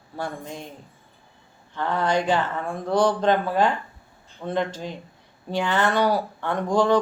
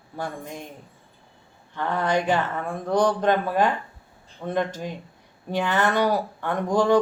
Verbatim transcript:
మనమే హాయిగా ఆనందో బ్రహ్మగా ఉండటమే. జ్ఞానం అనుభవంలో